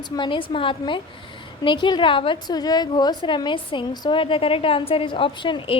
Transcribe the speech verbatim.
Manish Mahatme, Nikhil Rawat, Sujoy Ghosh, Ramesh Singh. So here the correct answer is option A.